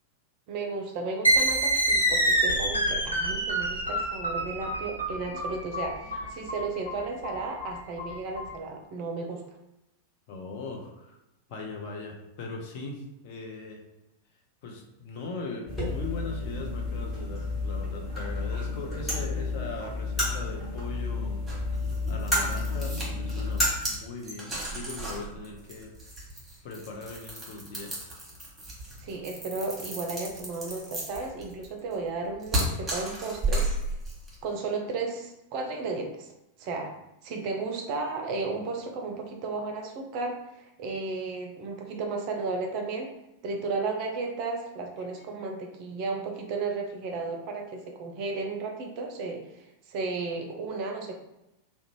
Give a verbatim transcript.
Me gusta, me gusta más así, porque siento como que, ay, no me gusta el sabor del apio en absoluto. O sea, si se lo siento a la ensalada, hasta ahí me llega la ensalada. No me gusta. Oh, vaya, vaya. Pero sí, eh, pues no, eh, muy buenas ideas me acabas de dar, la verdad. Te agradezco. Ese- esa receta de pollo a la naranja me suena muy bien. Yo creo que lo voy a tener que preparar en estos días. Sí, espero igual hayas tomado nota, ¿sabes? Incluso te voy a dar una receta de un postre con solo tres, cuatro ingredientes. O sea, si te gusta eh, un postre como un poquito bajo en azúcar, eh, un poquito más saludable también, tritura las galletas, las pones con mantequilla un poquito en el refrigerador para que se congelen un ratito, se, se unan o se